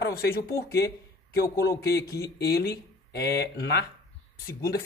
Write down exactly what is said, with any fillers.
para vocês o porquê que eu coloquei aqui ele é, na segunda